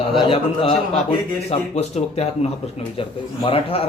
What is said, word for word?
आता आपण आपण सापष्ट वक्ते आहात म्हणून हा प्रश्न विचारतोय. मराठा